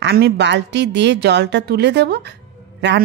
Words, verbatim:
আমি বালতি দিয়ে জলটা তুলে দেব।